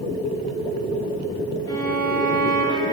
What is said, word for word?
(no speech)